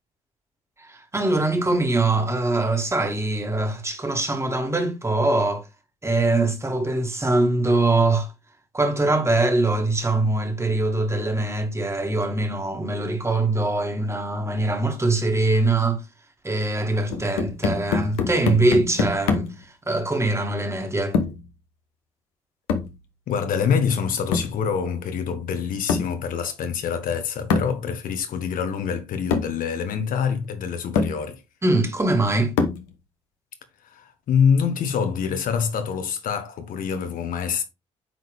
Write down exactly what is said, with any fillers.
Allora, amico mio, eh, sai, eh, ci conosciamo da un bel po' e stavo pensando quanto era bello, diciamo, il periodo delle medie. Io almeno me lo ricordo in una maniera molto serena e divertente. Te invece, eh, com'erano le medie? Guarda, le medie sono stato sicuro un periodo bellissimo per la spensieratezza, però preferisco di gran lunga il periodo delle elementari e delle superiori. Mm, come mai? Mm, Non ti so dire, sarà stato lo stacco, pure io avevo maestri